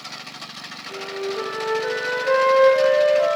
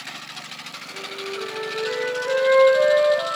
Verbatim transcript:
(no speech)